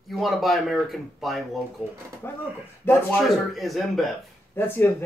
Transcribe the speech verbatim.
You want to buy American, buy local. Buy local. That's Budweiser true. is InBev. That's the other thing.